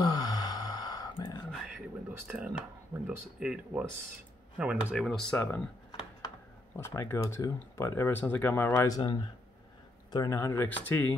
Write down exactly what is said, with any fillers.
Man, I hate Windows ten. Windows eight was, not Windows eight, Windows seven was my go-to. But ever since I got my Ryzen thirty-nine hundred X T,